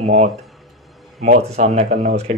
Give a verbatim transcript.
मौत मौत से सामना करना उसके